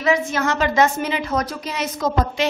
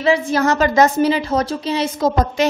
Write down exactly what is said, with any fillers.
viewers यहाँ पर दस मिनट हो चुके हैं इसको पकते